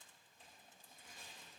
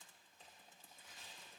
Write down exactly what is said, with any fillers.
(no speech)